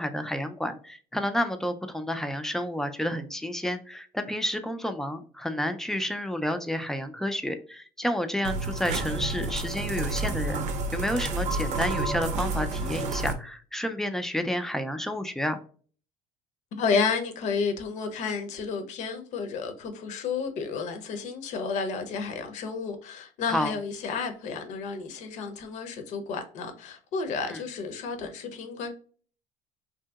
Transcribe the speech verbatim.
海的海洋馆，看到那么多不同的海洋生物啊，觉得很新鲜。但平时工作忙，很难去深入了解海洋科学。像我这样住在城市、时间又有限的人，有没有什么简单有效的方法体验一下，顺便呢学点海洋生物学啊？好呀，你可以通过看纪录片或者科普书，比如《蓝色星球》来了解海洋生物。那还有好，一些 App 呀，能让你线上参观水族馆呢，或者啊，就嗯，是刷短视频关